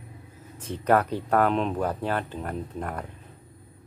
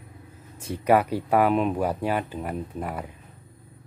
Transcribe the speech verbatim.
jika kita membuatnya dengan benar.